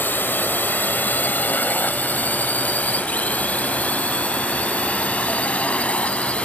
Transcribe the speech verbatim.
(no speech)